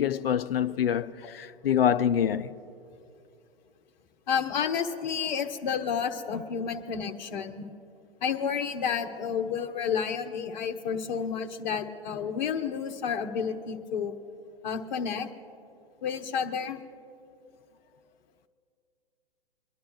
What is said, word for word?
His personal fear regarding A I. Um, honestly, it's the loss of human connection. I worry that uh, we'll rely on A I for so much that uh, we'll lose our ability to uh, connect with each other.